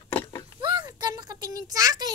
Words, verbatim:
Bakit ka nakatingin sa akin?